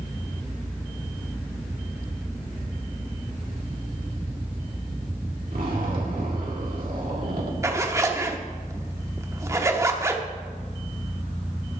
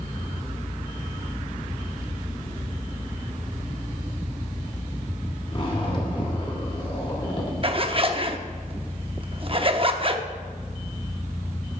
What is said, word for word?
(no speech)